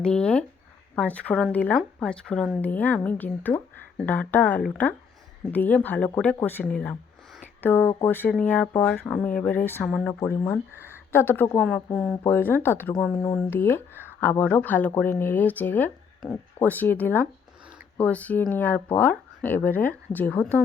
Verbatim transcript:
দিয়ে পাঁচ ফোড়ন দিলাম। পাঁচ ফোড়ন দিয়ে আমি কিন্তু ডাঁটা আলুটা দিয়ে ভালো করে কষে নিলাম। তো কষে নেওয়ার পর আমি এবারে সামান্য পরিমাণ যতটুকু আমার প্রয়োজন ততটুকু আমি নুন দিয়ে আবারও ভালো করে নেড়ে চেড়ে কষিয়ে দিলাম। কষিয়ে নেওয়ার পর এবারে যেহেতু